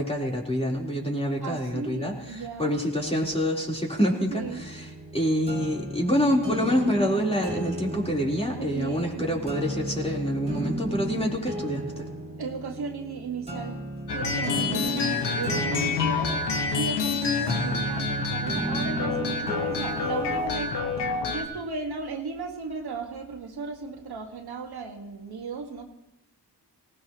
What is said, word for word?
beca de gratuidad, ¿no? Pues yo tenía beca de gratuidad por mi situación so- socioeconómica. Y, y bueno, por lo menos me gradué en, la, en el tiempo que debía. Eh, aún espero poder ejercer en algún momento. Pero dime, ¿tú qué estudiaste? Educación in- inicial. Yo estuve en aula, en Lima siempre trabajé de profesora, siempre trabajé en aula, en nidos, ¿no?